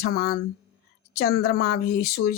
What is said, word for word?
विराजमान, चंद्रमा भी सूर्य